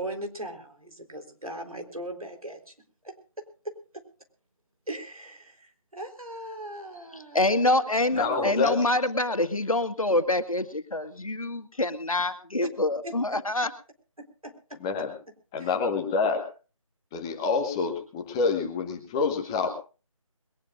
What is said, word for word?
in the towel. He said, because God might throw it back at you. Ain't no, ain't no, ain't no might about it. He gonna throw it back at you because you cannot give up. Man, and not only that, but he also will tell you when he throws the towel,